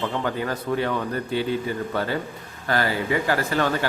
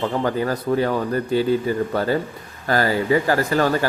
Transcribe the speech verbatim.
பக்கம் பார்த்தீங்கன்னா சூர்யாவும் வந்து தேடிட்டு இருப்பார். எப்படியோ கடைசியில் வந்து